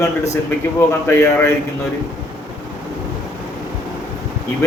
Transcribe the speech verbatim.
കണ്ടിട്ട് സിനിമയ്ക്ക് പോകാൻ തയ്യാറായിരിക്കുന്നവർ ഇവ